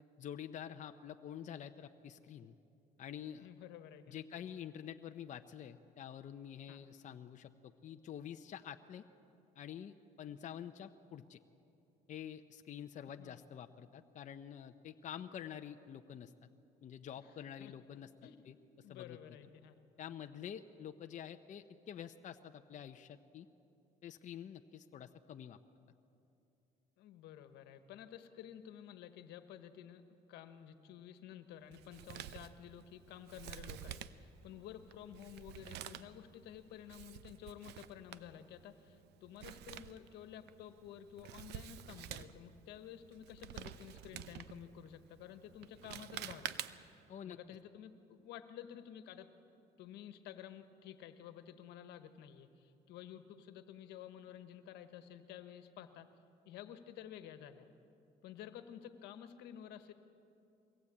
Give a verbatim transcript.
जोडीदार हा आपला कोण झालाय तर आपली स्क्रीन आणि बरोबर आहे की जे नाही? काही इंटरनेटवर मी वाचलंय त्यावरून मी हां. हे सांगू शकतो, की चोवीसच्या आतले आणि पंचावन्नच्या पुढचे हे स्क्रीन सर्वात जास्त वापरतात. कारण अ, ते काम करणारी लोकं नसतात. म्हणजे जॉब करणारी लोकं नसतात ते तसं बरोबर बघितलं आहे तर. की. हां. त्यामधले लोकं जे आहेत ते इतके व्यस्त असतात आपल्या आयुष्यात, की ते स्क्रीन नक्कीच थोडासा कमी वापरतात. बरोबर आहे. पण आता स्क्रीन तुम्ही म्हणला, की ज्या पद्धतीनं काम म्हणजे चोवीस नंतर आणि पंचावन्नच्या आतली लोक ही काम करणारे लोक आहेत. पण वर्क फ्रॉम होम वगैरे तर ह्या गोष्टीचाही परिणाम त्यांच्यावर मोठा परिणाम झाला, की आता तुम्हाला स्क्रीनवर किंवा लॅपटॉपवर किंवा ऑनलाईनच काम करायचं. मग त्यावेळेस तुम्ही कशा पद्धतीने स्क्रीन टाईम कमी करू शकता? कारण ते तुमच्या कामाचाच भाग आहे. हो, मग आता नक्कीच. इथं तुम्ही वाटलं तरी तुम्ही आता तुम्ही Instagram ठीक आहे, की बाबा ते तुम्हाला लागत नाहीये किंवा YouTubeसुद्धा तुम्ही जेव्हा मनोरंजन करायचं असेल त्यावेळेस पाहता. ह्या गोष्टी तर वेगळ्या झाल्या. पण जर का तुमचं कामच स्क्रीनवर असेल